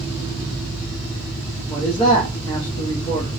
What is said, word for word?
What is that? Asked the reporter.